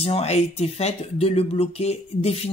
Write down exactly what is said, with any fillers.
a été faite de le bloquer définitivement.